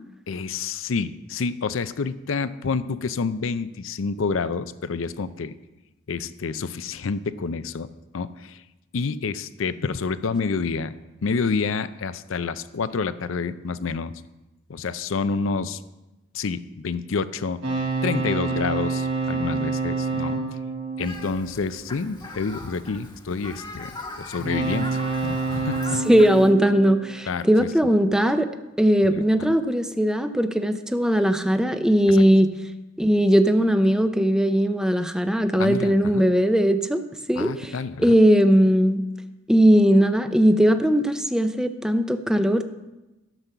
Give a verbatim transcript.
Eh, sí, sí, o sea, es que ahorita pon tú que son veinticinco grados, pero ya es como que este, suficiente con eso, ¿no? Y este, pero sobre todo a mediodía, mediodía hasta las cuatro de la tarde, más o menos, o sea, son unos, sí, veintiocho, treinta y dos grados algunas veces, ¿no? Entonces, sí, te digo, desde aquí estoy este, pues, sobreviviendo, ¿no? Sí, aguantando. Te Claro, iba a sí, sí. preguntar, eh, me ha traído curiosidad porque me has dicho Guadalajara Exacto. y, y yo tengo un amigo que vive allí en Guadalajara, acaba Ah, de mira, tener un ajá. bebé, de hecho, Ah, sí. ¿qué tal? Ajá. Em, y nada, y te iba a preguntar si hace tanto calor